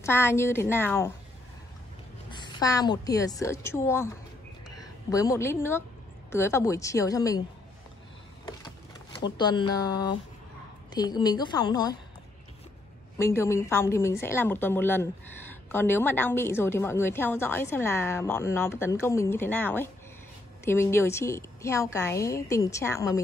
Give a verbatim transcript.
Pha như thế nào? Pha một thìa sữa chua với một lít nước, tưới vào buổi chiều cho mình. Một tuần uh, thì mình cứ phòng thôi. Bình thường mình phòng thì mình sẽ làm một tuần một lần. Còn nếu mà đang bị rồi thì mọi người theo dõi xem là bọn nó tấn công mình như thế nào ấy, thì mình điều trị theo cái tình trạng mà mình